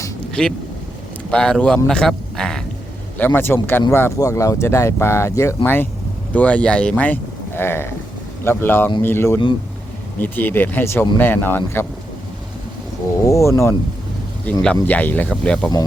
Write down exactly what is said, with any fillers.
คลิปปลารวมนะครับอ่าแล้วมาชมกันว่าพวกเราจะได้ปลาเยอะไหมตัวใหญ่ไหมเออรับรองมีลุ้นมีทีเด็ดให้ชมแน่นอนครับโอ้โหนนยิ่งลำใหญ่เลยครับเรือประมง